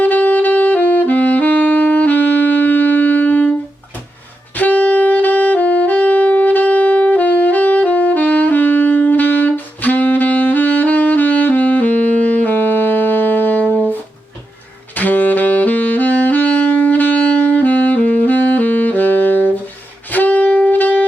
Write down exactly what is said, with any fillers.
(no speech)